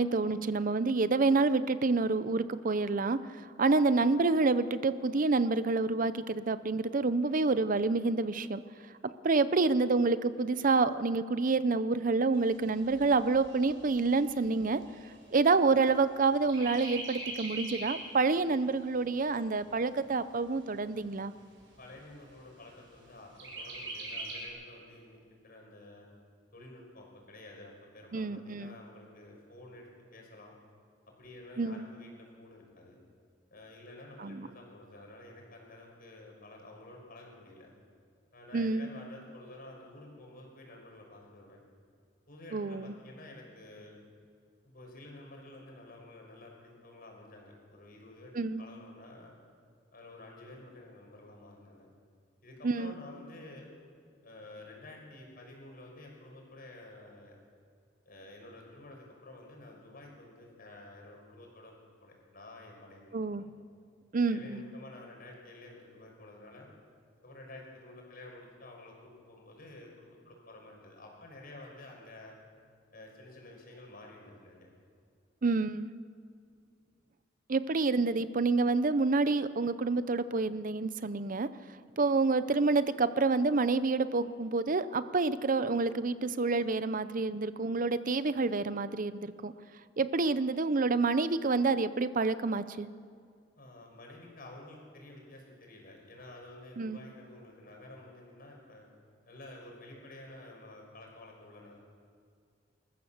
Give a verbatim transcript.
தோணுச்சு. நம்ம வந்து எத வேணாலும் விட்டுட்டு இன்னொரு ஊருக்கு போயிரலாம். ஆனா, அந்த நண்பர்கள விட்டுட்டு புதிய நண்பர்கள உருவாக்கிக்கிறது அப்படிங்கிறது ரொம்பவே ஒரு வலிமிகுந்த விஷயம். அப்புறம் எப்படி இருந்தது உங்களுக்கு? புதுசா நீங்க குடியேறின ஊர்கள்ல உங்களுக்கு நண்பர்கள் அவ்வளோ பிணைப்பு இல்லன்னு சொன்னீங்க. ஏதாவது ஓரளவுக்காவது உங்களால ஏற்படுத்திக்க முடிஞ்சதா? பழைய நண்பர்களுடைய அந்த பழக்கத்த அப்பவும் தொடர்ந்தீங்களா? பழைய நண்பர்களோட பழக்கத்த வந்து அப்பவும் தொடர முடியாது. அந்த நேரத்தில வந்து இன்னைக்கு இருக்கிற அந்த தொழில்நுட்பம் அப்ப கிடையாது. அப்ப பெரும்பாலும் ம், பார்த்தீங்கன்னா, ம், அவங்களுக்கு ஃபோன் எடுத்து பேசலாம். அப்படி இல்லைனா ம். யாருக்கும் வீட்ல ஃபோன் இருக்காது. அ இல்லன்னா நம்ம ஆமா. லெட்டர் தான் போட்டு அதனால எனக்கு அந்த அளவுக்கு பழ அவங்களோட பழக முடியல. அ நான் ம். எப்பயாவது வருடத்துக்கு ஒரு தடவ அந்த ஊருக்கு போம்போது போய் நண்பர்கள பார்த்துட்டு வருவேன். புது ஓ! இடத்துல பார்த்தீங்கன்னா, எனக்கு இப்போ சில நண்பர்கள் வந்து நல்லவங்க நல்லா பிடித்தவங்களா அமைஞ்சாங்க. ஒரு இருபது பேர்கிட்ட ம். பழகுனோம்னா, அதில ஒரு ஐந்து பேர் மட்டும் எனக்கு நண்பர்களா மாறுனாங்க. இதுக்கப்புறம் ம். நான் வந்து அ இரண்டாயிரத்து பதிமூன்றில் வந்து என் குடும்பத்தோட அ என்னோட திருமணத்துக்கு அப்புறம் வந்து நான் துபாய்க்கு வந்து ஃபே என்னோட குடும்பத்தோட போனேன். நான், என் மனைவி. ஓ! ம், வேலை ம். நிமித்தமா நான் இரண்டாயிரத்து ஏழிலேயே வந்து துபாய் போனதுனால, அதுக்கப்புறம் இரண்டாயிரத்து பதிமூன்றில் கல்யாணம் முடிச்சுட்டு அவங்கள கூட்டு போம்போது குடும்பத்தோட போற மாரி இருந்தது. அப்ப நெறையா வந்து அங்க அ சின்ன சின்ன விஷயங்கள் மாறி இருந்தது நெறையா. ம். எப்படி இருந்தது? இப்போ நீங்க வந்து முன்னாடி உங்க குடும்பத்தோட போயிருந்தீங்கன்னு சொன்னீங்க. இப்போ உங்க திருமணத்துக்கு அப்புறம் வந்து மனைவியோட போகும்போது, அப்ப இருக்கிற உங்களுக்கு வீட்டு சூழல் வேற மாதிரி இருந்திருக்கும். உங்களோட தேவைகள் வேற மாதிரி இருந்திருக்கும். எப்படி இருந்தது? உங்களோட மனைவிக்கு வந்து அது எப்படி பழக்கமாச்சு? ஆ மனைவிக்கு அவங்களுக்கு பெரிய வித்தியாசம் தெரியல. ஏன்னா அது வந்து ம். துபாய்ங்கிறது உங்களுக்கு நகரம் வந்து என்னன்னா, இப்ப நல்ல ஒரு வெளிப்படையான ம பழக்கவழக்கம் உள்ள நகரம்.